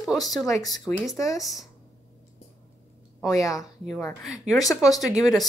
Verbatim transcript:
Supposed to like squeeze this? Oh yeah, you are. You're supposed to give it a